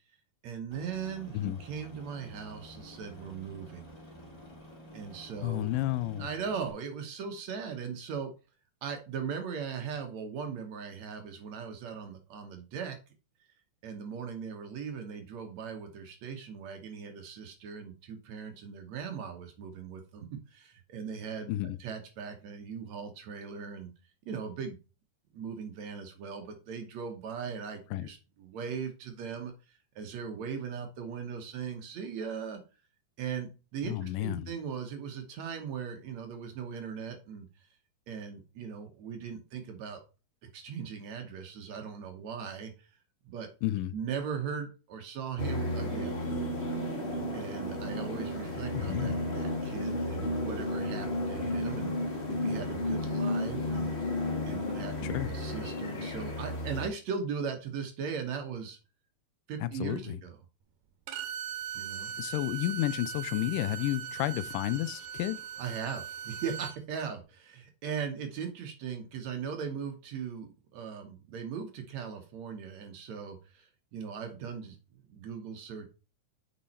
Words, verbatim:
And then he Mhm. came to my house and said, "We're moving." And Oh, so no. I know, it was so sad, and so I the memory I have well, one memory I have is when I was out on the on the deck, and the morning they were leaving, they drove by with their station wagon. He had a sister and two parents, and their grandma was moving with them, and they had Mhm. attached back a U-Haul trailer and, you know, a big moving van as well, but they drove by, and I Right. just waved to them as they were waving out the window saying, "See ya." And the Oh, interesting man. thing was it was a time where, you know, there was no internet and and, you know, we didn't think about exchanging addresses, I don't know why, but Mhm. never heard or saw him again. And I always reflect on that that kid and whatever happened to him, and if he had a good life and and what happened to Sure. his sister, so I and I still do that to this day, and that was fifty years Absolutely. ago, you know? So you mentioned social media. Have you tried to find this kid? I have. Yeah, I have. And it's interesting because I know they moved to, um, they moved to California, and so, you know, I've done s Google search